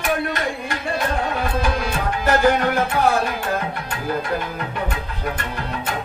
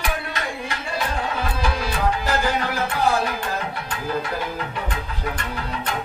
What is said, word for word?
భక్తజనుల పాలిట